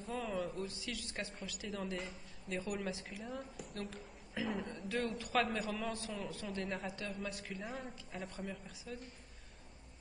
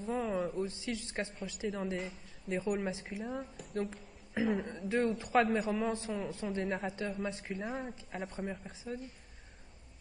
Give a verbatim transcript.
Aussi jusqu'à se projeter dans des, des rôles masculins. Donc, deux ou trois de mes romans sont, sont des narrateurs masculins à la première personne.